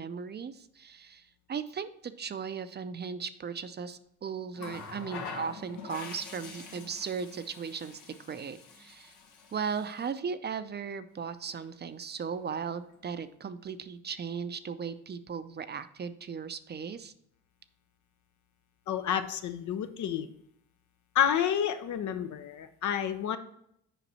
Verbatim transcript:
memories. I think the joy of unhinged purchases over, I mean, often comes from the absurd situations they create. Well, have you ever bought something so wild that it completely changed the way people reacted to your space? Oh, absolutely. I remember I once